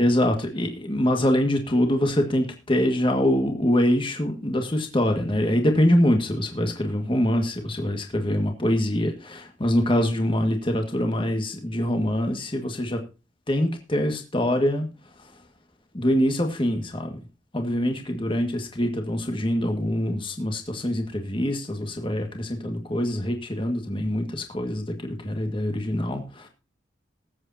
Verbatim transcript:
Exato. E, mas além de tudo, você tem que ter já o, o eixo da sua história, né? Aí depende muito se você vai escrever um romance, se você vai escrever uma poesia. Mas no caso de uma literatura mais de romance, você já tem que ter a história do início ao fim, sabe? Obviamente que durante a escrita vão surgindo algumas situações imprevistas, você vai acrescentando coisas, retirando também muitas coisas daquilo que era a ideia original.